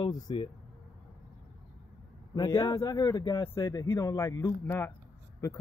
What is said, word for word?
Supposed to see it. Now, yeah. guys, I heard a guy say that he don't like Luke Knox